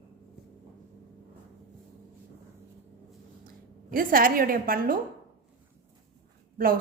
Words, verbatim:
இது சாரியோடைய பல்லு.